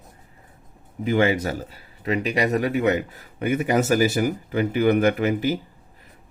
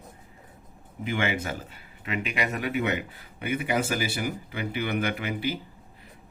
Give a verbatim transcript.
divide झालं, twenty काय झालं डिवाइड, म्हणजे ते कॅन्सलेशन, ट्वेंटी वन जा ट्वेंटी,